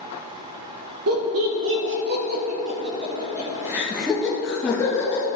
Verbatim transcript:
(no speech)